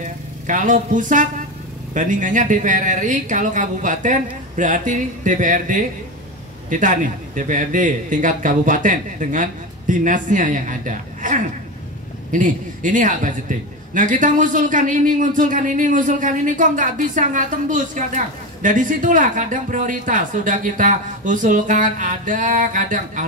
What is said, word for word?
Kalau pusat bandingannya D P R R I, kalau kabupaten berarti D P R D kita nih, D P R D tingkat kabupaten dengan dinasnya yang ada. Ini, ini hak budgeting. Nah kita ngusulkan ini, ngusulkan ini, ngusulkan ini, kok nggak bisa, nggak tembus kadang. Nah disitulah kadang prioritas sudah kita usulkan ada, kadang